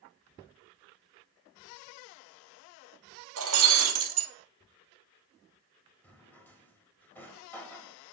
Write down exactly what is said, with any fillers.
(no speech)